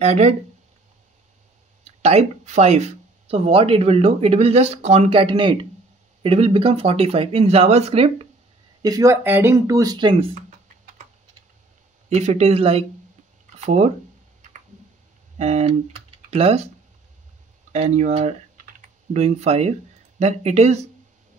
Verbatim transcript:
added type five. So what it will do, it will just concatenate. It will become forty-five. In JavaScript, if you are adding two strings, if it is like four and plus and you are doing five, then it is